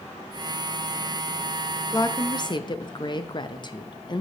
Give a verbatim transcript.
Larkin received it with grave gratitude and